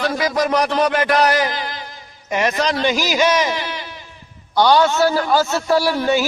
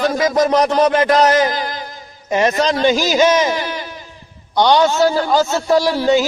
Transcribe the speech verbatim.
आसन पे परमात्मा बैठा है, ऐसा नहीं है। आसन अस्तल नहीं।